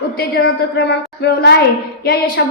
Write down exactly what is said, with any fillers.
उत्तेजनाचा क्रमांक मिळवला आहे. या यशा